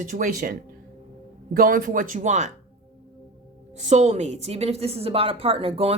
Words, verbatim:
situation, going for what you want. Soulmates, even if this is about a partner, going